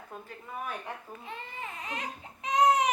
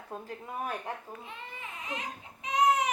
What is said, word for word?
ผมเล็กน้อยตัดผม